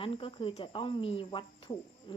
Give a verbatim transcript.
นั่นก็คือจะต้องมีวัตถุ